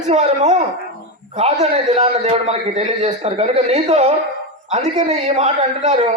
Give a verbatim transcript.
వారము కాదనే దినాన్న దేవుడు మనకి తెలియజేస్తున్నారు కనుక నీతో అందుకనే ఈ మాట అంటున్నారు.